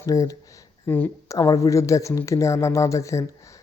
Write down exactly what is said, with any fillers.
আপনার আমার ভিডিও দেখেন কিনা না না দেখেন